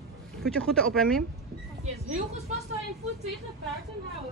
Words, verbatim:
Voetje goed erop, hè, Miem? Yes, heel goed vast aan je voet tegen het paard en houden.